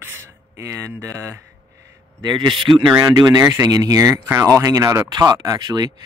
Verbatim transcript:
and uh, they're just scooting around doing their thing in here, kind of all hanging out up top, actually.